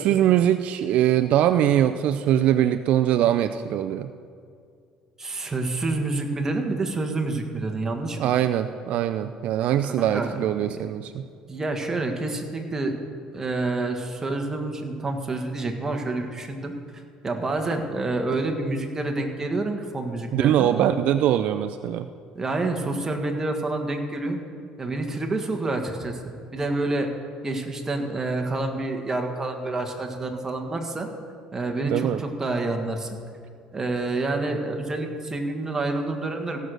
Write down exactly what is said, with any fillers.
Sözsüz müzik e, daha mı iyi yoksa sözle birlikte olunca daha mı etkili oluyor? Sözsüz müzik mi dedin bir de sözlü müzik mi dedin? Yanlış mı? Aynen, aynen. Yani hangisi daha etkili Kanka oluyor senin için? ya şöyle kesinlikle e, sözlü mü şimdi tam sözlü diyecektim ama şöyle bir düşündüm. Ya bazen e, öyle bir müziklere denk geliyorum ki fon Değil mi? müziklerine. O bende de oluyor mesela. Yani sosyal medyada falan denk geliyor. Ya beni tribe sokuyor açıkçası. Bir de böyle geçmişten e, kalan bir yarım kalan böyle aşk acıları falan varsa e, beni Değil mi? çok çok daha iyi anlarsın. E, Yani özellikle sevgilimden ayrıldığım dönemler